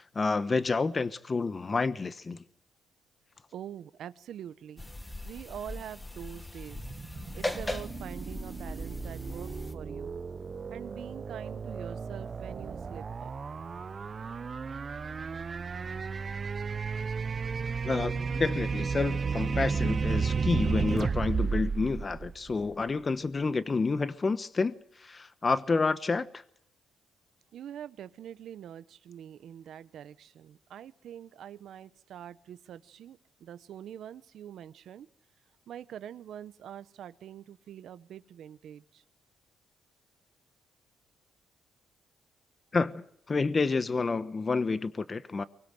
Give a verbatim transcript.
uh, veg out and scroll mindlessly. Oh, absolutely. We all have those days. It's about finding a balance that works for you and being kind to yourself when you slip up. Uh, Definitely, self compassion is key when you are trying to build new habits. So, are you considering getting new headphones then after our chat? You have definitely nudged me in that direction. I think I might start researching the Sony ones you mentioned. My current ones are starting to feel a bit vintage. Huh. Vintage is one of one way to put it.